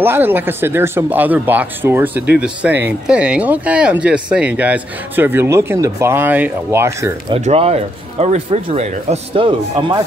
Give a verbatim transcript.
A lot of, like I said, there's some other box stores that do the same thing. Okay, I'm just saying, guys. So if you're looking to buy a washer, a dryer, a refrigerator, a stove, a microwave,